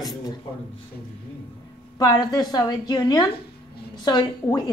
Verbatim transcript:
They were part of the Soviet Union. Part of the Soviet Union. So we